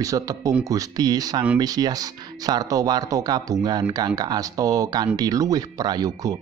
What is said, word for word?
bisa tepung Gusti Sang Mesias sarta warta kabungan kang kaasta kanthi luwih prayoga.